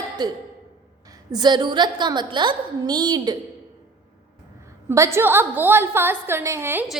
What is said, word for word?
ज़रूरत का मतलब नीड। बच्चों अब वो अल्फाज करने हैं